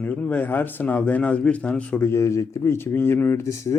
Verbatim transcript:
ve her sınavda en az bir tane soru gelecektir. Bu iki bin yirmi birde size